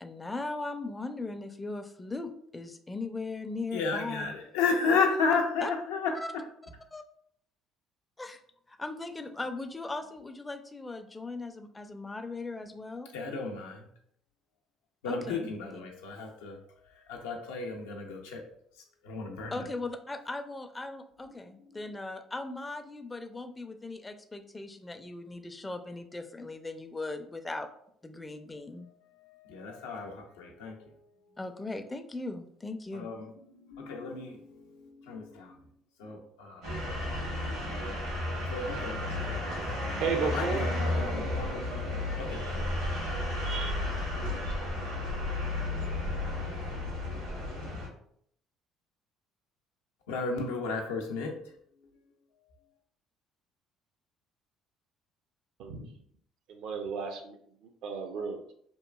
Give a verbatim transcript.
And now I'm wondering if your flute is anywhere Yeah, I nearby. got it. I'm thinking, uh, would you also would you like to uh, join as a as a moderator as well? Yeah, I don't mind. But I'm Okay. cooking, by the way, so I have to. After I play, I'm gonna go check. I don't want to burn Okay, well, anything. I, I won't, I won't, okay, then uh, I'll mod you, but it won't be with any expectation that you would need to show up any differently than you would without the green bean. Yeah, that's how I operate. Thank you. Oh, great. Thank you. Thank you. Um, okay, let me turn this down. So, uh, hey, before. Would I remember what I first met? In one of the last uh, rooms.